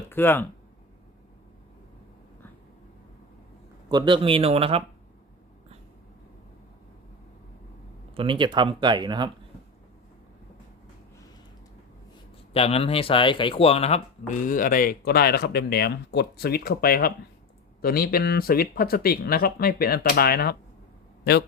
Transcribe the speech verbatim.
เครื่องกดเลือกเมนูนะครับตัวนี้จะทำไก่นะครับจากนั้นให้สายไขควงนะครับหรืออะไรก็ได้นะครับแหลมๆกดสวิตช์เข้าไปครับตัวนี้เป็นสวิตช์พลาสติกนะครับไม่เป็นอันตรายนะครับแล้ว